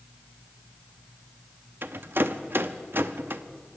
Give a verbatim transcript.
(no speech)